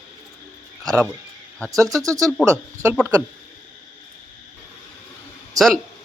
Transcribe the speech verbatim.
खराब. हा चल चल चल चल पुढं चल पटकन चल.